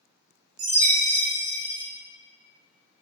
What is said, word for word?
(no speech)